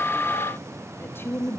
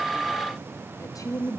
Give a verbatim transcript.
The two in the